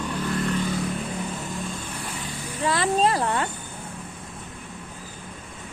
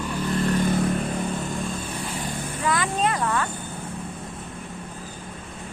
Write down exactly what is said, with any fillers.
ร้านเนี้ยเหรอ